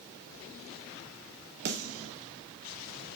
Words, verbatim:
(no speech)